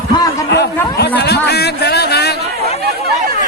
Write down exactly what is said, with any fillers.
ข้างกันเดิมครับ เอาสารคางสารคาง